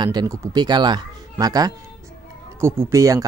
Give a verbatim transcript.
dan kubu B kalah, maka kubu B yang